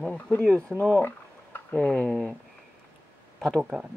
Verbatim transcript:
プリウスの、えー、パトカー